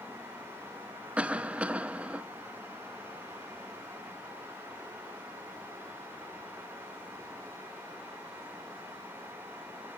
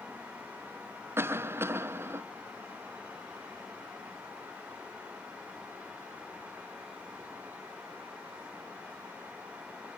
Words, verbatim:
(no speech)